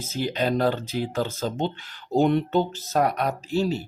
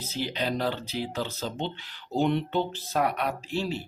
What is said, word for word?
energi tersebut untuk saat ini.